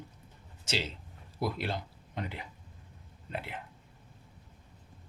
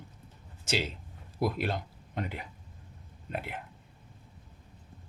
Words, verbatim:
C. Oh, hilang. Mana dia? Mana dia?